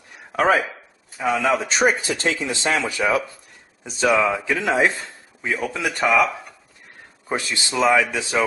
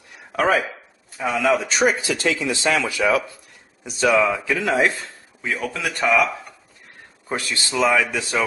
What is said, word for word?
All right, uh, now the trick to taking the sandwich out is uh, get a knife, we open the top, of course you slide this over.